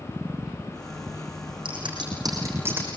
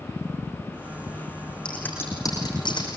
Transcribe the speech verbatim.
(no speech)